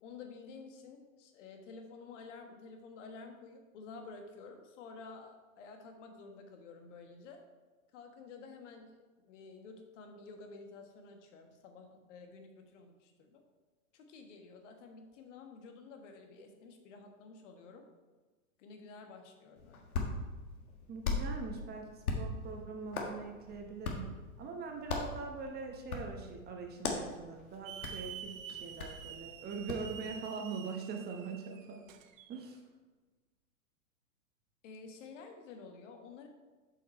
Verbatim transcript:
Onu da bildiğim için e, telefonumu alarm, telefonda alarm koyup uzağa bırakıyorum. Sonra ayağa kalkmak zorunda kalıyorum böylece. Kalkınca da hemen e, YouTube'dan bir yoga meditasyonu açıyorum. Sabah e, günlük rutin olmuştur bu. Çok iyi geliyor. Zaten bittiğim zaman vücudum da böyle bir esnemiş, bir rahatlamış oluyorum. Güne güzel başlıyorum böyle. Bu güzelmiş. Belki spor programına da ekleyebilirim. Ama ben biraz daha böyle şey arayışı, arayışındayım. Daha kreatif bir şeyler böyle. Örgü örmeye falan mı başlasam acaba? ee, şeyler güzel oluyor. Onları